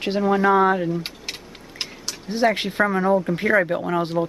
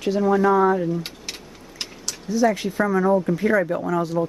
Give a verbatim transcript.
and whatnot. And this is actually from an old computer I built when I was a little